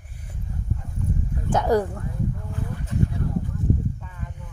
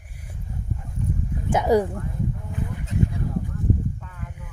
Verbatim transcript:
จะอึ่ง